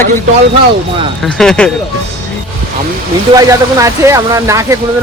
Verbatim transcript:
জল খাও মা। মিন্টু ভাই যতক্ষণ আছে আমরা না খেয়ে কোনোদিন